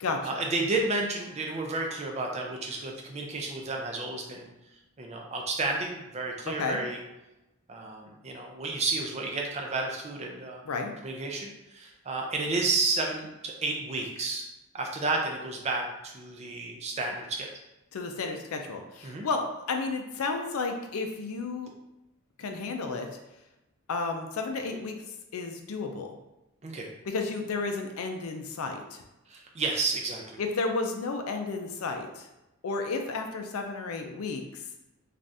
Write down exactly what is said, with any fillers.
Uh, Gotcha. they did mention they were very clear about that, which is good. The communication with them has always been, you know, outstanding, very clear, Okay. very, um, you know, what you see is what you get kind of attitude and uh, Right. communication. Uh, and it is seven to eight weeks. After that, then it goes back to the standard schedule. To the standard schedule. Hmm. Well, I mean, it sounds like if you can handle it, um, seven to eight weeks is doable Okay. because you there is an end in sight. Yes, exactly. If there was no end in sight, or if after seven or eight weeks